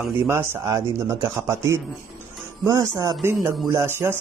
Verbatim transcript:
Ang lima sa anim na magkakapatid, masabing nagmula siya